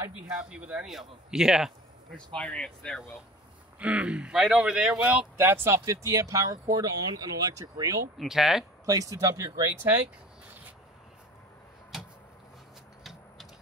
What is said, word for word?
I'd be happy with any of them. Yeah. There's fire ants there, Will. Right over there, Will. That's a fifty amp power cord on an electric reel. Okay. Place to dump your gray tank.